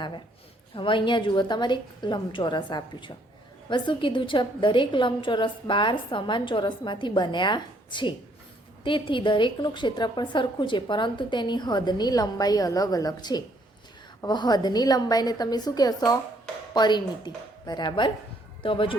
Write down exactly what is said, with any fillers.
આવે. હવે અહીંયા જુઓ, તમારે એક લંબચોરસ આપ્યું છે. હવે શું કીધું છે? દરેક લંબચોરસ બાર સમાન ચોરસમાંથી બન્યા છે. તેથી દરેકનું ક્ષેત્રફળ સરખું છે, પરંતુ તેની હદની લંબાઈ અલગ અલગ છે. હવે હદની લંબાઈને તમે શું કહેશો? પરિમિતિ. બરાબર. તો હવે